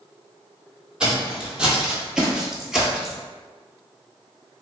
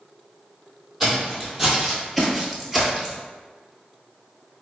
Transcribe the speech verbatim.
(no speech)